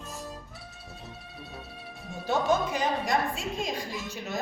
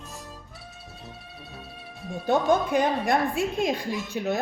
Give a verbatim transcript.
באותו בוקר גם זיקי החליט שלא